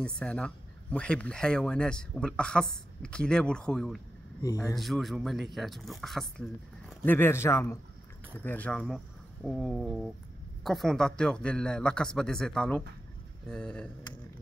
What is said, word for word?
انسان محب للحيوانات وبالاخص الكلاب والخيول. هاد جوج هما اللي كيعجبو بالاخص لي بيرجي المون لي بيرجي المون و كوفونداتور ديال لا كاسبا دي زيطالون.